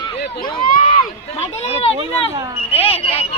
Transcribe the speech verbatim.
ए